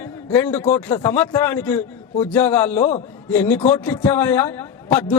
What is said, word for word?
రెండు కోట్ల సంవత్సరానికి ఉద్యోగాల్లో ఎన్ని కోట్లు ఇచ్చావయ్యా? పద్నాలుగు